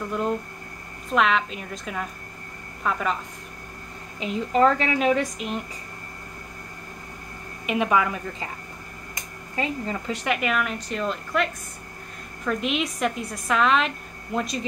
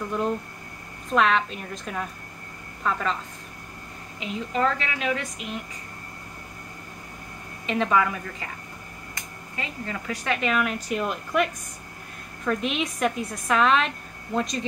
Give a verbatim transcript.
a little flap, and you're just gonna pop it off. And you are gonna notice ink in the bottom of your cap. Okay, you're gonna push that down until it clicks. For these, set these aside. Once you get